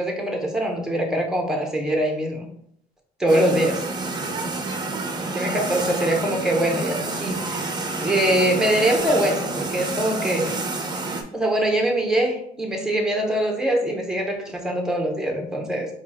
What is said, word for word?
de que me rechazaron, no tuviera cara como para seguir ahí mismo, todos los días. ¿Sí me captó? O sea, sería como que, bueno, ya, sí. Eh, me daría vergüenza, porque es como que, o sea, bueno, ya me humillé y me siguen viendo todos los días y me siguen rechazando todos los días, entonces...